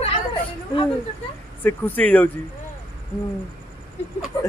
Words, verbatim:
से खुशी हो जाउची।